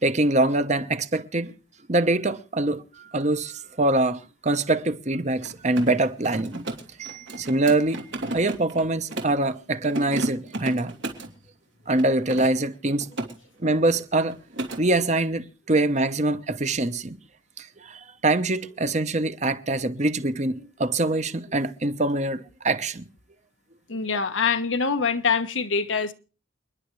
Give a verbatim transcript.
taking longer than expected. The data allo- allows for uh, constructive feedbacks and better planning. Similarly, higher performance are uh, recognized and uh, underutilized teams members are reassigned to a maximum efficiency. Timesheet essentially act as a bridge between observation and informed action. Yeah, and you know when timesheet data is